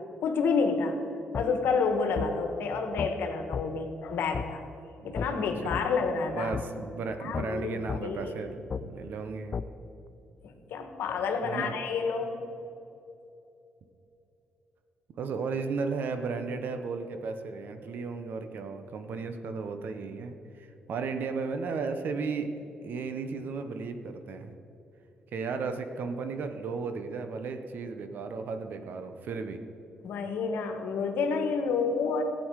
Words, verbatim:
कुछ भी नहीं था, बस उसका लोगो लगा था उसपे और रेड कलर का वो भी बैग था, इतना बेकार लग रहा था। बस ब्रांड के नाम पे पैसे ले लेंगे, क्या पागल बना रहे हैं ये लोग। बस ओरिजिनल है, ब्रांडेड है बोल के पैसे रेंट लिए होंगे और क्या होगा। कंपनीज का तो होता यही है। हमारे इंडिया में ना वैसे भी ये इन्हीं चीज़ों में बिलीव करते हैं कि यार ऐसे कंपनी का लोगो दिख जाए, भले चीज़ बेकार हो, हद बेकार हो, फिर भी वही ना। मुझे ना ये लोगो और